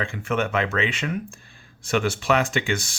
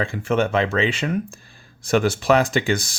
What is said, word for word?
I can feel that vibration. So this plastic is